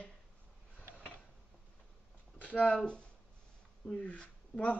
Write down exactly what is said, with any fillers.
So, we've, well,